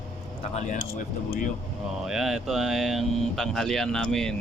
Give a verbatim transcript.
Tanghalian ng O F W. Oh, yan. Ito ang tanghalian namin.